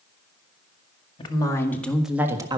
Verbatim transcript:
Mind, don't let it out.